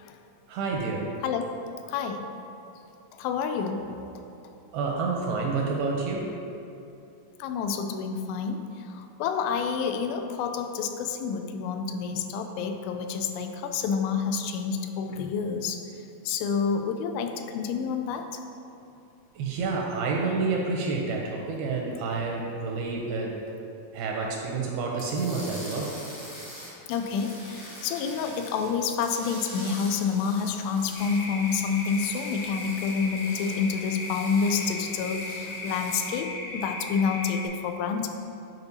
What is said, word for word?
Hi there. Hello. Hi. How are you? Uh, I'm fine. What about you? I'm also doing fine. Well, I, you know, thought of discussing with you on today's topic, uh, which is like how cinema has changed over the years. So, would you like to continue on that? Yeah, I really appreciate that topic, and I really uh, have experience about the cinemas as well. Okay. So, you know, it always fascinates me how cinema has transformed from something so mechanical and limited into this boundless digital landscape that we now take it for granted.